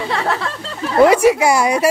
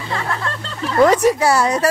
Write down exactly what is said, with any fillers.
Uy, chica, esta